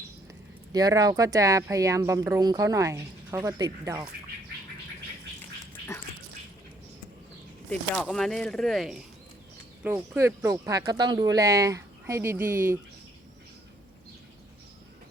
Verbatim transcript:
เดี๋ยวเราก็จะพยายามบำรุงเขาหน่อยเขาก็ติดดอกติดดอกออกมาเรื่อยๆปลูกพืชปลูกผักก็ต้องดูแลให้ดีๆ